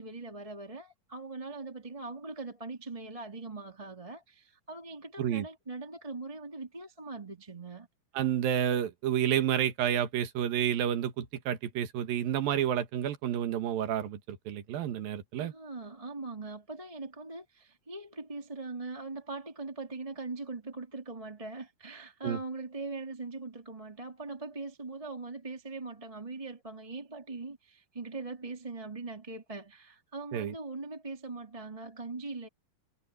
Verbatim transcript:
வெளியில வர, வர அவங்கனால வந்து பார்த்தீங்கன்னா, அவங்களுக்கு அந்த பணிச்சுமை எல்லாம் அதிகமாக ஆக, அவங்க என்கிட்ட நட புரியுது. நடந்துக்கிற முறை வந்து வித்தியாசமா இருந்துச்சுங்க. அந்த இலைமறை காயா பேசுவது, இல்ல வந்து குத்தி காட்டி பேசுவது, இந்த மாரி வழக்கங்கள் கொஞ்சம் கொஞ்சமா வர ஆரம்பிச்சிருக்கும் இல்லைங்களா? அந்த நேரத்துல. ஆ ஆமாங்க. அப்பதான் எனக்கு வந்து, ஏன் இப்படி பேசுறாங்க? அந்த பாட்டிக்கு வந்து பார்த்தீங்கன்னா, கஞ்சி கொண்டு போய் குடுத்துருக்க மாட்டேன். அ ம். அவங்களுக்கு தேவையானத செஞ்சு குடுத்துருக்க மாட்டேன். அப்ப நான் போய் பேசும்போது அவங்க வந்து பேசவே மாட்டாங்க. அமைதியா இருப்பாங்க. "ஏன் பாட்டி என்கிட்ட ஏதாவது பேசுங்க" அப்படின்னு நான் கேட்பேன். அவங்க சரி. வந்து ஒண்ணுமே பேச மாட்டாங்க. "கஞ்சி இல்ல"